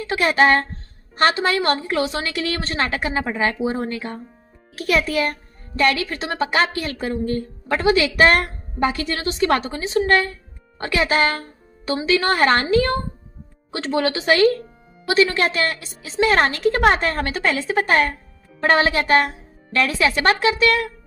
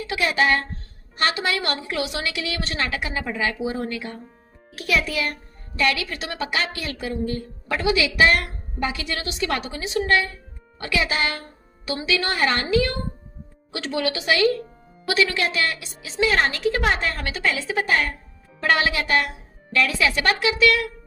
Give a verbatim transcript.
तो कहता है हाँ तुम्हारी मॉम के क्लोज होने के लिए मुझे नाटक करना पड़ रहा है पुअर होने का। की कहती है डैडी फिर तो मैं पक्का आपकी हेल्प करूंगी। बट वो देखता है बाकी तीनों तो उसकी बातों को नहीं सुन रहे और कहता है तुम तीनों हैरान नहीं हो, कुछ बोलो तो सही। वो तीनों कहते हैं इस, इसमें हैरानी की क्या बात है, हमें तो पहले से पता है। बड़ा वाला कहता है डैडी से ऐसे बात करते हैं।